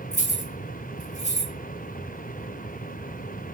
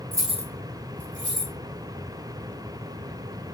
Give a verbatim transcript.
(no speech)